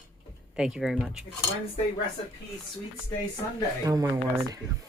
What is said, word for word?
Thank you very much. It's Wednesday recipe, sweets day Sunday. Oh my word. Recipe.